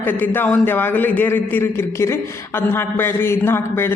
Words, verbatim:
ಹಾಕತ್ತಿದ್ದ ಅವಂದು ಯಾವಾಗಲೂ ಇದೇ ರೀತಿ ಕಿರಿಕಿರಿ, ಅದನ್ನ ಹಾಕಬೇಡ್ರಿ ಇದನ್ನ ಹಾಕಬೇಡ್ರಿ